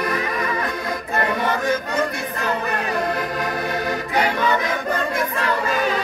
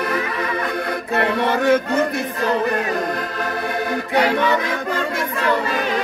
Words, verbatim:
Que morre por ti,